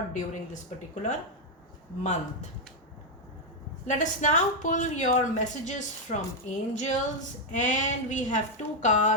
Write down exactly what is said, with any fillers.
during this particular month. Let us now pull your messages from angels, and we have two cards.